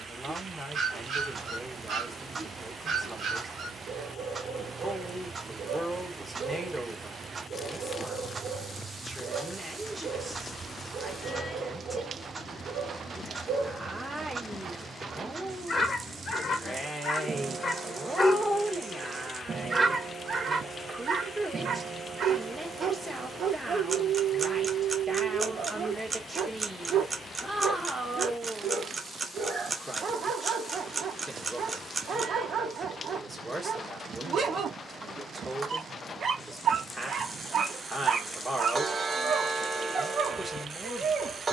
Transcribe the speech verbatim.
A long night ended in very rousing and broken slumbers. If only the world was made over. This world is tremendous. Gigantic. I